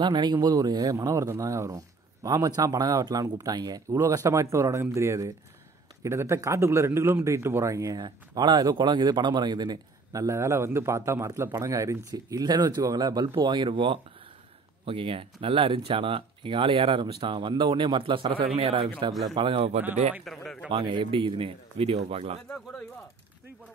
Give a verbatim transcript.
தான் நினைக்கும் போது ஒரு மன வருத்தம் தாங்க வரும். மாமச்சான் பனங்கா வெட்டலான்னு கூப்பிட்டாங்க. இவ்வளோ கஷ்டமாக இட்டு வரானுங்கன்னு தெரியாது. கிட்டத்தட்ட காட்டுக்குள்ளே ரெண்டு கிலோமீட்டர் இட்டு போகிறாங்க. வாடா ஏதோ குளங்குது பனை மரங்குதுன்னு. நல்ல வேலை வந்து பார்த்தா மரத்தில் பனங்காய் இருந்துச்சு. இல்லைன்னு வச்சுக்கோங்களேன் பல்ப்பு வாங்கியிருப்போம். ஓகேங்க, நல்லா இருந்துச்சு. ஆனால் எங்கள் ஆள் ஏற ஆரம்பிச்சிட்டான். வந்த உடனே மரத்தில் சரசரன்னு ஏற ஆரம்பிச்சிட்டாப்புல. பனங்காவை பார்த்துட்டு வாங்க எப்படி இதுன்னு வீடியோவை பார்க்கலாம்.